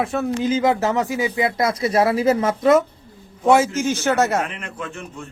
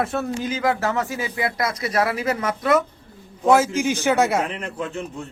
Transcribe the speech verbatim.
আসন মিলিবার দামাসিন এই পেয়ারটা আজকে যারা নেবেন মাত্র পঁয়ত্রিশশো টাকা।